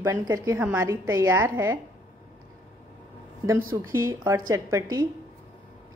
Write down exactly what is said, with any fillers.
बन करके हमारी तैयार है, एकदम सूखी और चटपटी